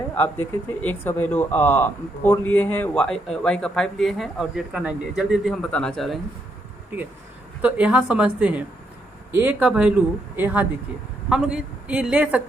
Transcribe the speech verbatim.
आप देखे थे एक्स का वैल्यू फोर लिए हैं, वाई वाई का फाइव लिए हैं और जेड का नाइन लिए। जल्दी जल्दी हम बताना चाह रहे हैं, ठीक है। तो यहाँ समझते हैं ए का वैल्यू, यहाँ देखिए हम लोग ये ले सकते